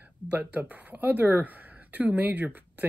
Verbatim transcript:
But the other two major things